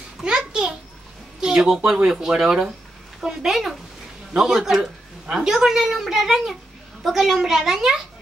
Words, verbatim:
No, ¿qué? ¿Qué? ¿Y yo con cuál voy a jugar ahora? Con Venom. No, porque... Yo con, ¿ah? yo con el hombre araña. Porque el hombre araña